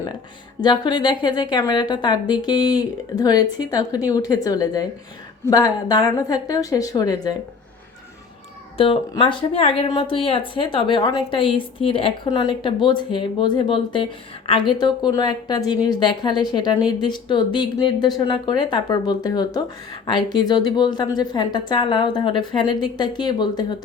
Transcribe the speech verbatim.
না, যখনই দেখে যে ক্যামেরাটা তার দিকেই ধরেছি তখনই উঠে চলে যায়, বা দাঁড়ানো থাকলেও সে সরে যায়। তো মাশরাফি আগের মতোই আছে, তবে অনেকটা স্থির, এখন অনেকটা বোঝে বোঝে বলতে আগে তো কোনো একটা জিনিস দেখালে সেটা নির্দিষ্ট দিক নির্দেশনা করে তারপর বলতে হতো আর কি। যদি বলতাম যে ফ্যানটা চালাও, তাহলে ফ্যানের দিকটা কি বলতে হতো।